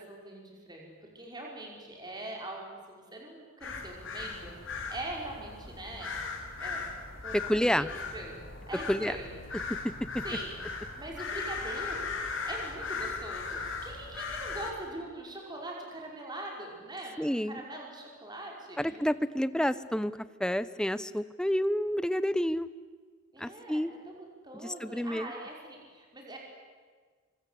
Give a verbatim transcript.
o creme de frango, porque realmente é algo, se você não cresceu comendo, é realmente, né, é, Peculiar. português frango, é Peculiar. estranho. Sim, mas o brigadeiro é muito gostoso. Quem quem que não gosta de um chocolate caramelado, né, um Sim. caramelo de chocolate? Fora que dá pra equilibrar, você toma um café sem açúcar e um brigadeirinho, assim, É, é tão de gostoso. sobremesa. Ah, e assim, mas é